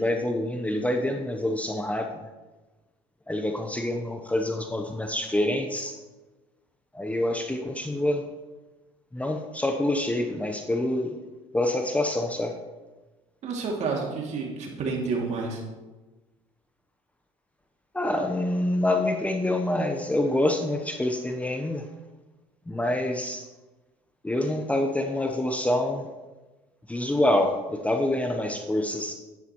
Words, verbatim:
vai evoluindo, ele vai vendo uma evolução rápida, aí ele vai conseguindo fazer uns movimentos diferentes, aí eu acho que ele continua, não só pelo shape, mas pelo, pela satisfação, sabe? No seu caso, o que, que te prendeu mais? Ah, nada me prendeu mais. Eu gosto muito de calistenia ainda, mas eu não estava tendo uma evolução visual. Eu estava ganhando mais forças